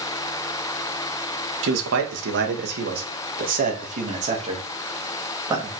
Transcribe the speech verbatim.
She was quite as delighted as he was, but said, a few minutes after, "Button,